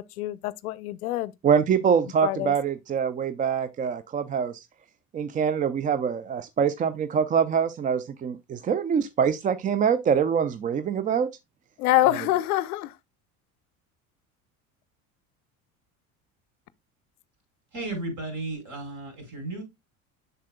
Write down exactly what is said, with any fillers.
you that's what you did. When people talked Fridays. about it uh, way back, uh, Clubhouse in Canada, we have a, a spice company called Clubhouse, and I was thinking, is there a new spice that came out that everyone's raving about? No. Hey everybody, uh, if you're new